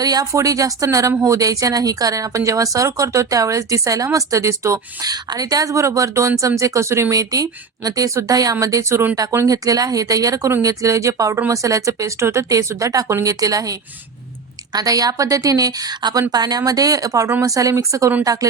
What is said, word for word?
तर या फोडी जास्त नरम होऊ द्यायच्या नाही, कारण आपण जेव्हा सर्व करतो त्यावेळेस दिसायला मस्त दिसतो. आणि त्याचबरोबर दोन चमचे कसुरी मेथी ते सुद्धा यामध्ये चुरून टाकून घेतलेलं आहे. तयार करून घेतलेलं जे पावडर मसाल्याचं पेस्ट होतं ते सुद्धा टाकून घेतलेलं आहे. आता या पद्धतीने आपण पाण्यामध्ये पावडर मसाले मिक्स करून टाकले